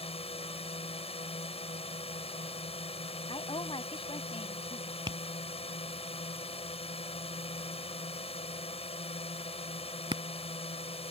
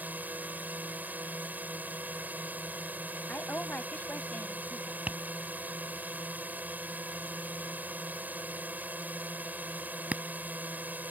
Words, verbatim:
I owe my fish blessing.